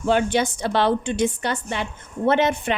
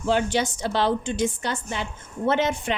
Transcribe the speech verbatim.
we're just about to discuss that what are fractions.